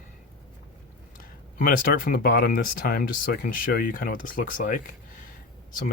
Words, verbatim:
I'm going to start from the bottom this time just so I can show you kind of what this looks like.